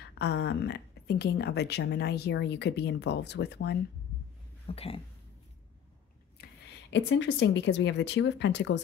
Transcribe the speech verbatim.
Um, thinking of a Gemini here, you could be involved with one. Okay. It's interesting because we have the Two of Pentacles